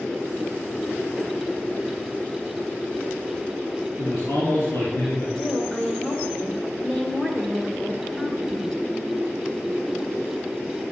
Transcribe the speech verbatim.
It was almost like midnight. Still, I am hopeful it may more than make it